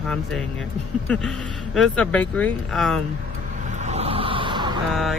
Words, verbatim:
I'm saying it. It's a bakery. Um, uh,